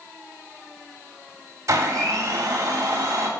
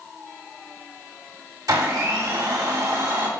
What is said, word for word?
(no speech)